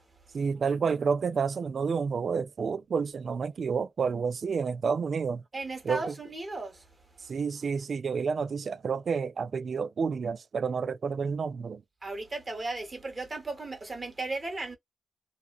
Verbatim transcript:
Sí, tal cual, creo que estaba saliendo de un juego de fútbol, si no me equivoco, algo así, en Estados Unidos. En Creo Estados que Unidos. sí, sí, sí, yo vi la noticia, creo que apellido Urias, pero no recuerdo el nombre. Ahorita te voy a decir, porque yo tampoco me, o sea, me enteré de la